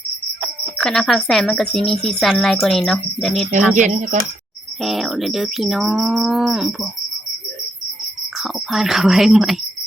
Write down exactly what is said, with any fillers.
คณะผักแซ่มันก็สิมีสีสันหลายกว่านี้เนาะเดี๋ยวนิดพักเย็นๆก่อนแล้วเลยเด้อพี่น้องพวกเขาพานเข้าไปใหม่